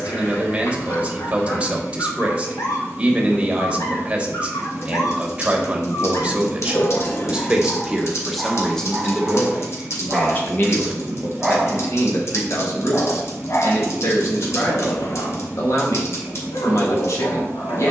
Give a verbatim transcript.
another man's clothes, he felt himself disgraced, even in the eyes of the peasants, and of Tryphon Borisovich, whose face appeared, for some reason, in the doorway. He vanished immediately. It had contained the three thousand rubles, and it, there's inscribed on one. Allow me, for my little chicken. Yeah.